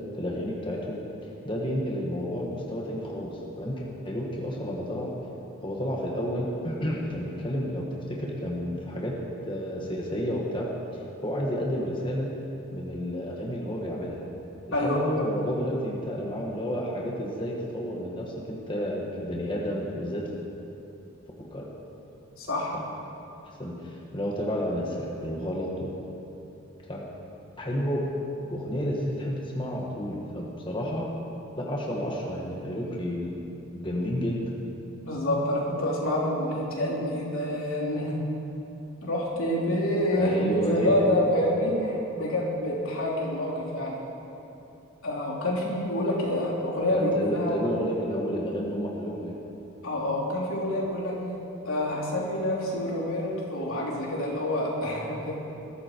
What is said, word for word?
الأغاني بتاعته، ده بينقل الموضوع لمستوى تاني خالص. وكمان كايروكي أصلا لما طلع، هو طلع في الأول كان بيتكلم لو تفتكر كان في حاجات آه، سياسية وبتاع، هو عايز يقدم رسالة من الأغاني اللي هو بيعملها. لحد ما الموضوع دلوقتي انتقل معاه اللي هو حاجات ازاي تطور من نفسك انت كبني آدم، بالذات في فكك صح. أحسن من لو تبعد عن الناس بالغلط وبتاع. حلو، أغنية لذيذة تحب تسمعها على طول. فبصراحة لا، عشرة على عشرة يعني، كايروكي جامدين جدا. بالظبط، انا كنت بسمع له اغنية يعني ذاني رحت فين أيوه أيوه. زيادة، فاهمني؟ بجد بتحاكي الموقف يعني. آه وكان في بيقول لك ايه الاغنية لا، بيقول تقريبا تقريبا فيها. الأغنية من أول الأغاني اللي هم عملوها يعني. اه اه وكان في اغنية بيقول لك آه هسمي نفسي روبرتو وحاجة زي كده اللي هو